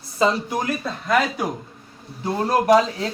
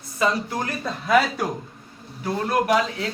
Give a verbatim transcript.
संतुलित है तो दोनों बल एक